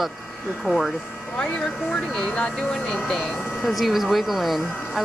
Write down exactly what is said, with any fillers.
Look, record. Why are you recording it? You're not doing anything. Because he was wiggling. I